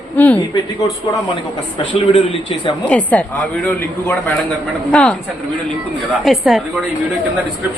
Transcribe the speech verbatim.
ఈ పెట్టికోట్స్ కూడా మనకి ఒక స్పెషల్ వీడియో రిలీజ్ చేసాము. ఆ వీడియో లింక్ కూడా మేడం గారు మేడం సెంటర్ వీడియో లింక్ ఉంది కదా, అది కూడా ఈ వీడియో కింద డిస్క్రిప్షన్